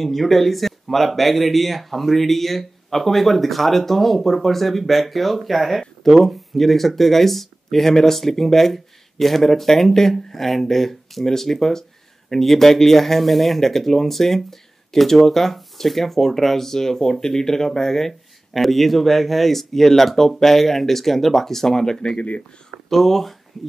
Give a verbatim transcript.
New Delhi से हमारा bag ready है, हम रेडी है। आपको मैं एक बार दिखा देता हूँ ऊपर ऊपर से अभी बैग के क्या है। तो ये देख सकते हैं गाइस, ये है मेरा स्लीपिंग बैग, ये है मेरा टेंट एंड मेरे स्लीपर्स। एंड ये बैग लिया है मैंने डेकेथलॉन से, केचुआ का, ठीक है, फोर्ट्रास फोर्टी लीटर का बैग है। एंड ये जो बैग है इस ये लैपटॉप बैग एंड इसके अंदर बाकी सामान रखने के लिए। तो